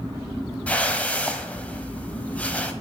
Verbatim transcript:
(no speech)